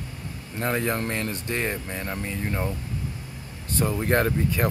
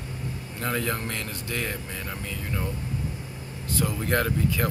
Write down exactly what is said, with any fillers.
Now the young man is dead, man. I mean, you know, so we got to be careful.